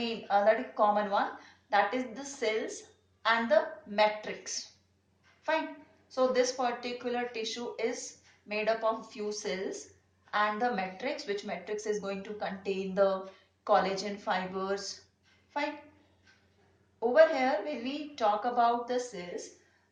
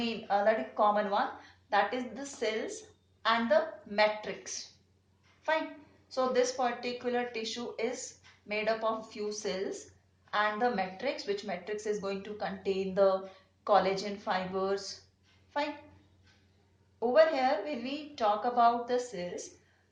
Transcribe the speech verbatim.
uh, that is common one, that is the cells and the matrix. Fine. So this particular tissue is made up of few cells and the matrix, which matrix is going to contain the collagen fibers. Fine. Over here, when we talk about the cells,